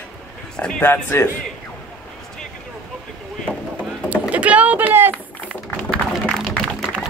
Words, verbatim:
And that's it. The globalists!